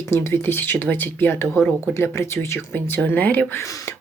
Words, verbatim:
квітні дві тисячі двадцять п'ятого року для працюючих пенсіонерів